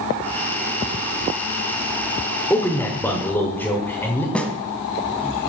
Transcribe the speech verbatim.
Open that bundle, old Joe Henley.